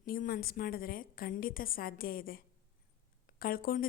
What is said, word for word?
ನೀವು ಮನಸ್ಸು ಮಾಡಿದ್ರೆ ಖಂಡಿತ ಸಾಧ್ಯ ಇದೆ. ಕಳ್ಕೊಂಡು